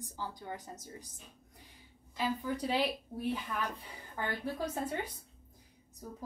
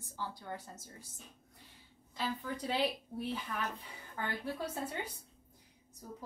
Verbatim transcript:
onto our sensors. And for today, we have our glucose sensors. So we'll